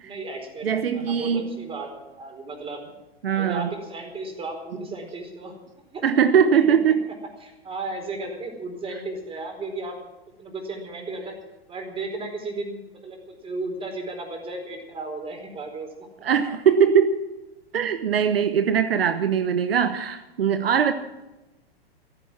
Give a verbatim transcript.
नहीं, एक्सपेरिमेंट जैसे करना कि बहुत अच्छी बात है यार, मतलब मतलब आप हाँ। एक साइंटिस्ट हो, आप फूड साइंटिस्ट हो। हाँ, ऐसे करके फूड साइंटिस्ट है आप, क्योंकि आप कुछ ना कुछ इन्वेंट करते हैं। बट देखना किसी दिन मतलब कुछ उल्टा सीधा ना बन जाए, पेट खराब हो जाए खा के उसका। नहीं नहीं, इतना खराब भी नहीं बनेगा। और बत-